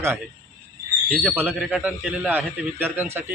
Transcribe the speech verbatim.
आहे. हे जे फलक रेखाटन केलेलं आहे ते विद्यार्थ्यांसाठी